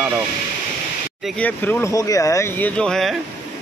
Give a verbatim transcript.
देखिए फ्यूल हो गया है। ये जो है